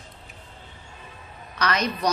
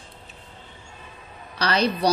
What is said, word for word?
I want